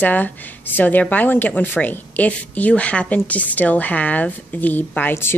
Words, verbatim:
Uh, so they're buy one, get one free. If you happen to still have the buy two